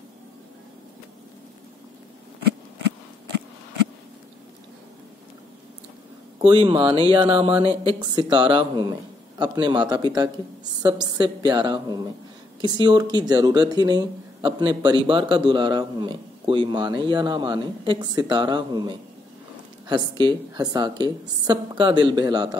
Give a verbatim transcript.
कोई माने या ना माने, एक सितारा हूं मैं, अपने माता पिता के सबसे प्यारा हूं मैं, किसी और की जरूरत ही नहीं, अपने परिवार का दुलारा हूं मैं। कोई माने या ना माने, एक सितारा हूं मैं, हंस के हंसा के सबका दिल बहलाता